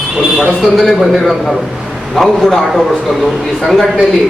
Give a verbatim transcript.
ಒಂದು ಬಡಸ್ತನದಲ್ಲೇ ಬಂದಿರೋಂಥವ್ರು ನಾವು ಕೂಡ ಆಟೋ ಓಡಿಸ್ಕೊಂಡು ಈ ಸಂಘಟನೆಯಲ್ಲಿ